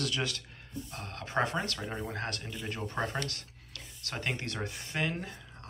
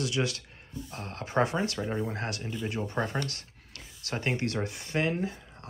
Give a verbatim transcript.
is just uh, a preference, right? Everyone has individual preference. So I think these are thin.